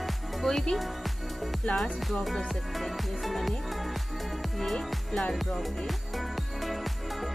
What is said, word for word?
कोई भी flowers draw कर सकते हैं। जैसे मैंने ये फ्लावर ड्रॉ किए।